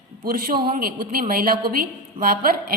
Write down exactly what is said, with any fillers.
पुरुषों होंगे उतनी महिलाओं को भी वहाँ पर